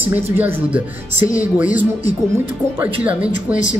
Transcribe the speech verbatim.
de ajuda, sem egoísmo e com muito compartilhamento de conhecimento.